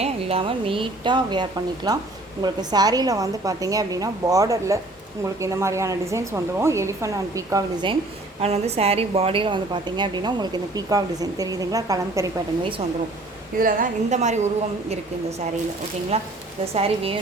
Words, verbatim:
இல்லாமல் நீட்டாக வேர் பண்ணிக்கலாம். உங்களுக்கு சாரியில் வந்து பார்த்திங்க அப்படின்னா பார்டரில் உங்களுக்கு இந்த மாதிரியான டிசைன்ஸ் வந்துடும். Elephant and peacock design. And வந்து சாரீ பாடியில் வந்து பார்த்திங்க அப்படின்னா உங்களுக்கு இந்த பீகாக் டிசைன் தெரியுதுங்களா, கலம்கரி பேட்டர்ன் வைஸ் வந்துடும். இதில் தான் இந்த மாதிரி உருவம் இருக்குது இந்த சாரியில். ஓகேங்களா, இந்த சாரீ வேணும்